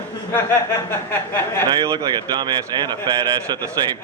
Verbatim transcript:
Now you look like a dumbass and a fat ass at the same